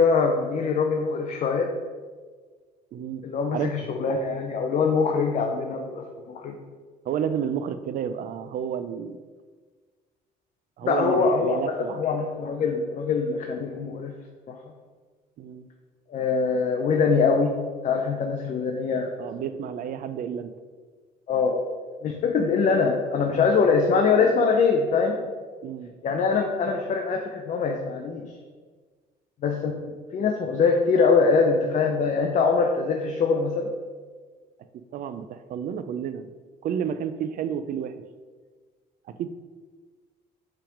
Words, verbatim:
ده مديري راجل مقرف شويه، مم. اللي هو ماسك عارف. الشغلانه يعني، او اللي هو المخرج عندنا، بيبقى اسمه المخرج. هو لازم المخرج كده يبقى هو ال... هو لا اللي هو بي- هو لا بينفذ هو الحاجة. عامة راجل راجل خبيث مقرف الصراحه. مم. آه ودني قوي، انت عارف انت الناس الودانيه. اه، بيسمع لأي حد إلا أنت. اه مش فكره ده الا انا انا مش عايزه ولا يسمعني ولا يسمع لغيري، فاهم؟ مم. يعني انا انا مش فارق معايا فكره ان هو ما يسمعليش، بس م- في ناس مؤذيه كتير قوي يا اياد، انت فاهم ده؟ يعني انت عمرك اتاذيت في الشغل مثلا؟ أكيد طبعا، بتحصل لنا كلنا. كل مكان فيه الحلو وفيه الوحش. أكيد.